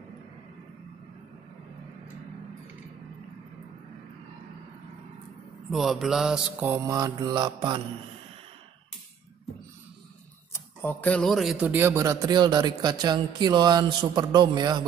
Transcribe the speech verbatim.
dua belas koma delapan. Oke lur, itu dia berat real dari kacang kiloan Superdome ya.